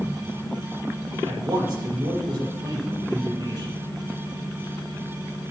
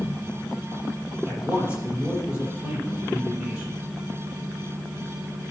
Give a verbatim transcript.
At once the world was aflame with indignation.